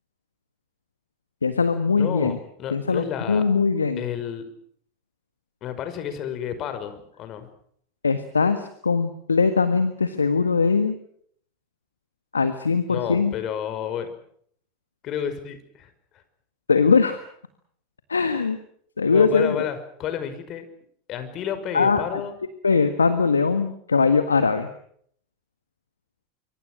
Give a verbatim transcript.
Piénsalo muy No, bien, no, no piénsalo es muy, la... muy bien. El... Me parece que es el guepardo, ¿o no? ¿Estás completamente seguro de ello? ¿Al cien por No, ciento? pero bueno, creo que sí. ¿Seguro? ¿Seguro, No, pará, seguro? pará. ¿Cuáles me dijiste? Antílope, Ah, guepardo. Felipe, Pardo, León, caballo árabe.